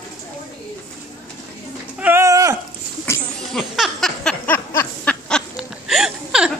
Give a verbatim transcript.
Ah!